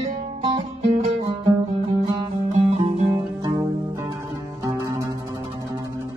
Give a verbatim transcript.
(no speech)